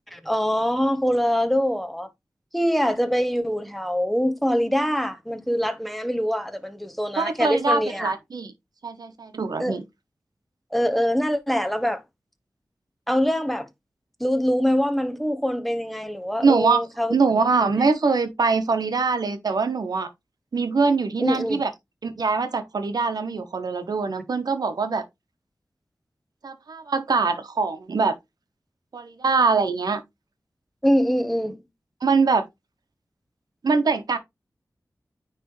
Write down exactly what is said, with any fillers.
อ๋อโคโลราโดเหรอพี่อาจจะไปอยู่แถวฟลอริดามันคือรัฐไหมไม่รู้อะแต่มันอยู่โซนนั้นนะแคใช่ฟลอริดาเป็นลิฟอร์เนียรัฐพี่ใช่ใช่ใช่ถูกแล้วพี่เออเออเออนั่นแหละแล้วแบบเอาเรื่องแบบรู้รู้ไหมว่ามันผู้คนเป็นยังไงหรือว่าเออหนูอ่ะเขาหนูอ่ะไม่เคยไปฟลอริดาเลยแต่ว่าหนูอ่ะมีเพื่อนอยู่ที่อืมอืมนั่นที่แบบย้ายมาจากฟลอริดาแล้วมาอยู่โคโลราโดนะเพื่อนก็บอกว่าแบบสภาพอากาศของแบบฟลอริดาอะไรเงี้ยอืมอืมอืมมันแบบมันแตกต่าง